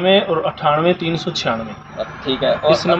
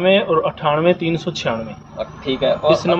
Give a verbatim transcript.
और अठानवे तीन सौ छियानवे। ठीक है। और इस